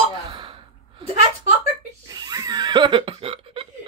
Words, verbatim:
Yeah. That's hard.